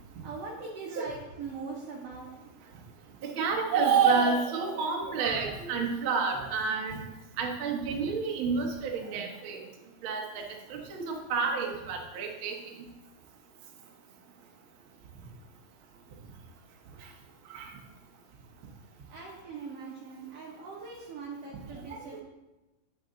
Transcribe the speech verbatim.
Uh, one thing is like most about The characters were so complex and flawed, and I felt genuinely invested in their fates. Plus, the descriptions of Paris were breathtaking. I can imagine. I've always wanted to visit